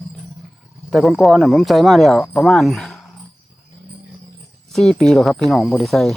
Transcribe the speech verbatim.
แต่ก่อนๆน่ะผมใส่มาแล้วประมาณสี่ปีแล้วครับพี่น้องบ่ได้ใส่